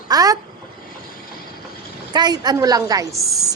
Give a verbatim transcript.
At kahit ano lang guys.